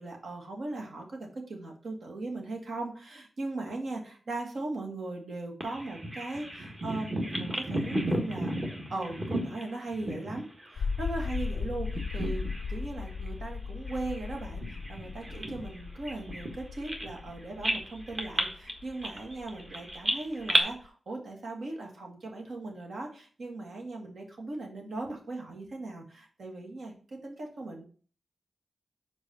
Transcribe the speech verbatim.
Là, ờ, hổng biết là họ có gặp cái trường hợp tương tự với mình hay không? Nhưng mà á nha, đa số mọi người đều có một cái, ờm, một cái phản ứng chung là "Ừ, con nhỏ này nó hay như vậy lắm." Nó nó hay như vậy luôn, thì, kiểu như là, người ta cũng quen rồi đó bạn, và người ta chỉ cho mình rất là nhiều cái tip là, ờ, để bảo mật thông tin lại. Nhưng mà á nha, mình lại cảm thấy như là á, ủa, tại sao biết là phòng cho bản thân mình rồi đó, nhưng mà á nha, mình đang không biết là nên đối mặt với họ như thế nào. Tại vì á nha, cái tính cách của mình